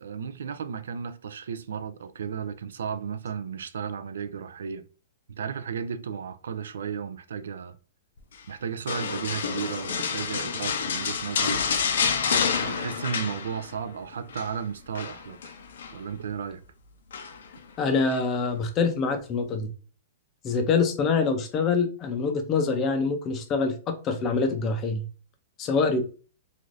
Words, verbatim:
آه، ممكن ياخد مكاننا في تشخيص مرض أو كده، لكن صعب مثلا نشتغل عملية جراحية. أنت عارف الحاجات دي بتبقى معقدة شوية ومحتاجة محتاجة سرعة بديهة كبيرة، ومحتاجة إبداع في وجهة نظر. فبتحس إن الموضوع صعب أو حتى على المستوى الأخلاقي. ولا أنت إيه رأيك؟ انا بختلف معاك في النقطه دي. الذكاء الاصطناعي لو اشتغل، انا من وجهه نظري يعني ممكن يشتغل في اكتر في العمليات الجراحيه، سواء